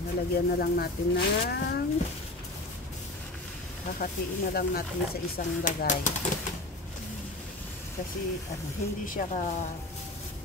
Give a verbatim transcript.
Nalagyan na lang natin ng hahatiin na lang natin sa isang lagay. Kasi ano, hindi siya ka